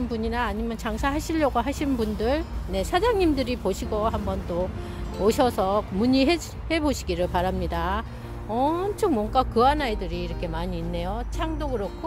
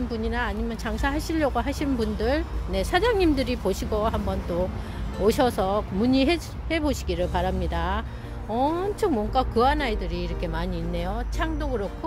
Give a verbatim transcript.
분이나 아니면 장사하시려고 하신 분들, 네, 사장님들이 보시고 한번 또 오셔서 문의해 보시기를 바랍니다. 엄청 뭔가 그한 아이들이 이렇게 많이 있네요. 창도 그렇고